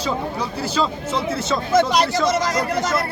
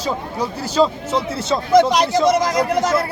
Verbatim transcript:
চৌত্রিশশো চৌত্রিশশো চৌত্রিশশো